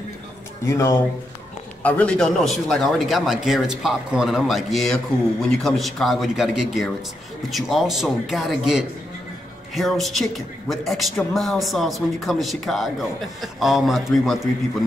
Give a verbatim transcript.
You know, I really don't know. She was like, I already got my Garrett's popcorn. And I'm like, yeah, cool. When you come to Chicago, you got to get Garrett's. But you also got to get Harold's Chicken with extra mild sauce when you come to Chicago. All my three one three people